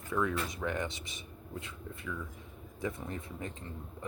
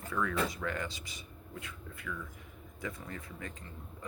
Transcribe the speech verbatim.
Farrier's rasps, which if you're definitely if you're making